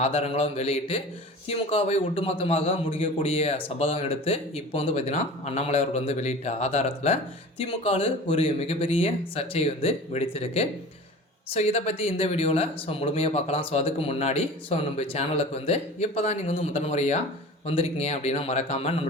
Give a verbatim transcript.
ஆதாரங்களும் வெளியிட்டு திமுகவை ஒட்டுமொத்தமாக முடிக்கக்கூடிய சபதம் எடுத்து இப்போ வந்து பார்த்திங்கன்னா அண்ணாமலை அவர்கள் வந்து வெளியிட்ட ஆதாரத்தில் திமுகவில் ஒரு மிகப்பெரிய சர்ச்சை வந்து வெடித்திருக்கு. ஸோ இதை பற்றி இந்த வீடியோவில் ஸோ முழுமையாக பார்க்கலாம். ஸோ அதுக்கு முன்னாடி ஸோ நம்ம சேனலுக்கு வந்து இப்போ தான் நீங்கள் வந்து முதல் முறையாக வந்திருக்கீங்க அப்படின்னா மறக்காமல் நம்ம